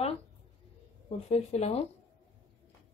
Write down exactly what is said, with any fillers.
والفلفل اهو